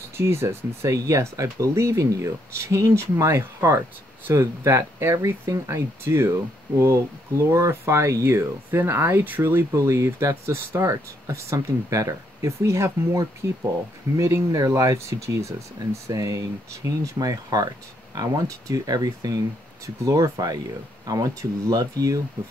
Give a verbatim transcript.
Jesus and say, yes, I believe in you. Change my heart so that everything I do will glorify you. Then I truly believe that's the start of something better. If we have more people committing their lives to Jesus and saying, change my heart, I want to do everything to glorify you. I want to love you with